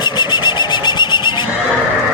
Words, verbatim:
(no speech)